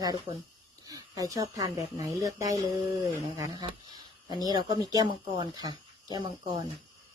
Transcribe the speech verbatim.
ค่ะทุกคนใครชอบทานแบบไหนเลือกได้เลยนะคะนะคะวันนี้เราก็มีแก้วมังกรค่ะแก้วมังกร